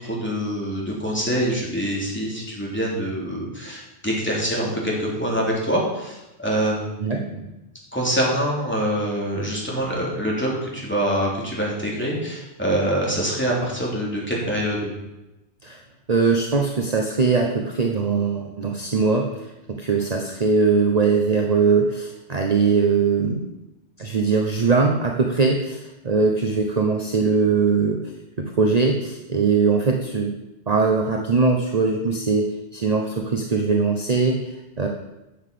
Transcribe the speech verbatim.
Trop de de conseils, je vais essayer, si tu veux bien, de d'éclaircir un peu quelques points avec toi. Hem, Ouais. concernant, heu, justement le le job que tu vas que tu vas intégrer, heu, ça serait à partir de de quelle période? Heu, je pense que ça serait à peu près dans dans six mois. Donc, heu, ça serait, heu, ouais, vers, heu, allez, heu, je vais dire juin à peu près, heu, que je vais commencer le le projet et en fait, heu, bah, rapidement, tu vois? Du coup, c'est c'est une entreprise que je vais lancer.